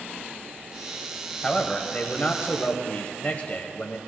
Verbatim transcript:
However, they were not so welcome the next day when they